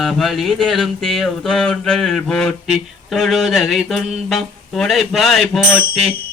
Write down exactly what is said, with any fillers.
பலிதரும் தேவ் தோன்றல் போற்றி தொழுதகை துன்பம் துடைப்பாய் போற்றி